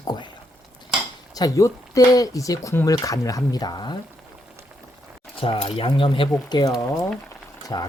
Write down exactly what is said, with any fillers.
거예요. 자, 요때 이제 국물 간을 합니다. 자, 양념 해볼게요. 자,